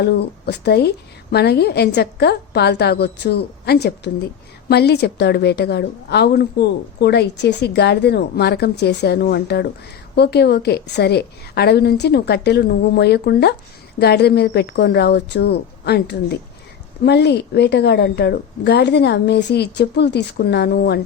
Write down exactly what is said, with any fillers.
పాలు వస్తాయి, మనకి ఎంచక్క పాలు తాగొచ్చు అని చెప్తుంది. మళ్ళీ చెప్తాడు వేటగాడు, ఆవును కూడా ఇచ్చేసి గాడిదను మారకం చేశాను అంటాడు. ఓకే ఓకే సరే, అడవి నుంచి నువ్వు కట్టెలు నువ్వు మోయకుండా గాడిద మీద పెట్టుకొని రావచ్చు అంటుంది. మళ్ళీ వేటగాడు అంటాడు, గాడిదని అమ్మేసి చెప్పులు తీసుకున్నాను అంటాడు.